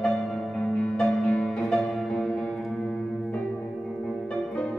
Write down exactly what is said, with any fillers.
(no speech)